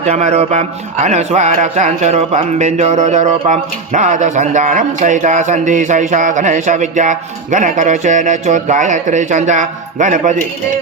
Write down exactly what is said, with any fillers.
जमरूपम अनुस्वारक्षांशरूपम बिंदुरुद्ररूपम नाद संधानम सहिता संधि सहिषा गणेश विद्या गणकरोचेन चोद्गायत्री छंदा गणपति